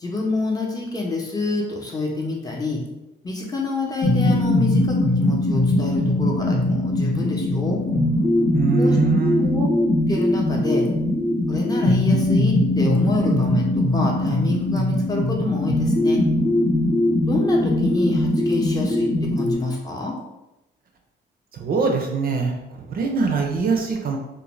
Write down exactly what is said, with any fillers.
自分も同じ意見ですと添えてみたり、身近な話題であの短く気持ちを伝えるところからでも十分ですよ。うーこうしたん。工夫を続ける中で、これなら言いやすいって思える場面とかタイミングが見つかることも多いですね。どんな時に発言しやすいって感じますか？そうですね。これなら言いやすいかも。